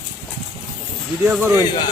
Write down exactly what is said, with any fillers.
Video করুন।